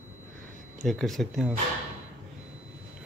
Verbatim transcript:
Check कर सकते हैं आप।